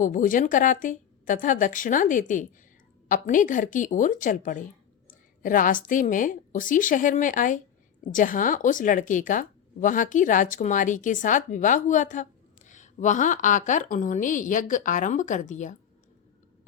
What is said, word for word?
वो भोजन कराते तथा दक्षिणा देते अपने घर की ओर चल पड़े। रास्ते में उसी शहर में आए जहाँ उस लड़के का वहाँ की राजकुमारी के साथ विवाह हुआ था। वहाँ आकर उन्होंने यज्ञ आरंभ कर दिया।